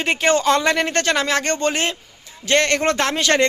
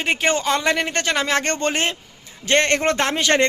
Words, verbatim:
যদি কেউ অনলাইনে নিতে চান আমি আগেও বলি যে এগুলো দামি শাড়ি,